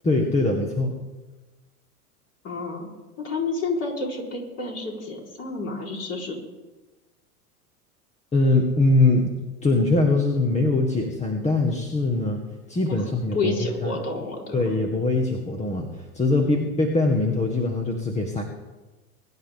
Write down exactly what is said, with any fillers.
对对的，没错。啊，那他们现在就是 Big Bang 是解散了吗？还是就是？嗯嗯，准确来说是没有解散，但是呢，基本上也不一起不会再，活动了，对对，吗？也不会一起活动了。只是这个 Big Big Bang 的名头基本上就只给赛。